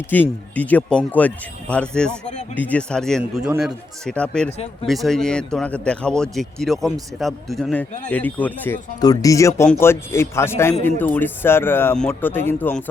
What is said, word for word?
King DJ Pankaj versus DJ surgeon দুজনের set আপের বিষয় নিয়ে তোমাকে দেখাবো যে কীরকম সেট আপ দুজনে রেডি করছে। তো ডিজে পঙ্কজ এই ফার্স্ট টাইম কিন্তু উড়িষ্যার মোট্টোতে কিন্তু অংশ